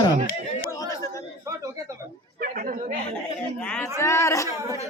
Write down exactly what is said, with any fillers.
sir